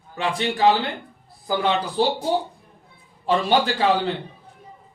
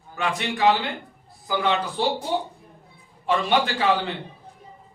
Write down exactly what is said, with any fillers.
प्राचीन काल में सम्राट अशोक को और मध्य काल में